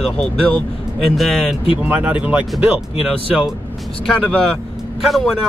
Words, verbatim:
the whole build, and then people might not even like the build, you know. So it's kind of a kind of went out